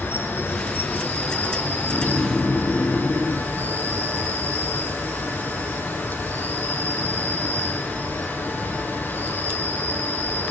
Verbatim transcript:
(no speech)